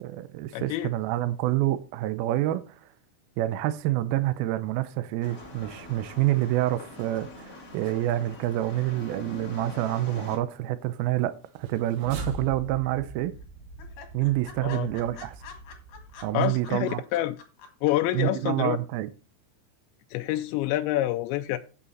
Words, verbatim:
السيستم اكيد. العالم كله هيتغير. يعني حاسس ان قدام هتبقى المنافسة في ايه، مش مش مين اللي بيعرف آه، يعمل كذا، او مين اللي اللي مثلا عنده مهارات في الحتة الفلانية. لا، هتبقى المنافسة كلها قدام، عارف في ايه؟ مين بيستخدم اه. الاي اي احسن، او اه مين دي حقيقة بيطلع فعلا. هو اوريدي مين اصلا بيطلع دلوقتي انتاج. تحسه لغى وظائف يعني.